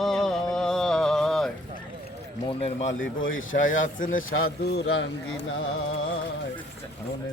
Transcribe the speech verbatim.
মনের মালি বৈশায় আছেন সাধু রাঙ্গিনায় মনের